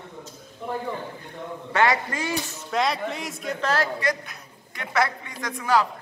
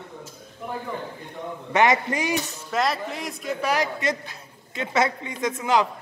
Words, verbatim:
Back please, back please, get back, get, get back please, that's enough.